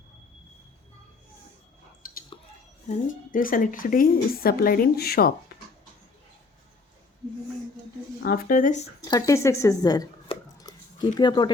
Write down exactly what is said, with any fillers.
And this electricity is supplied in shop. After this, thirty-six is there. Keep your protection.